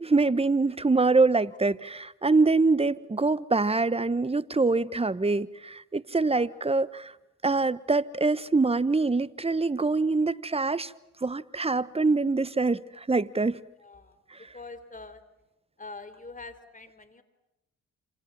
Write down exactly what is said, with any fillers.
maybe in tomorrow, like that, and then they go bad and you throw it away. It's a like a, uh, that is money literally going in the trash. What happened in this earth, like that? Yeah, because uh, uh, you have spent money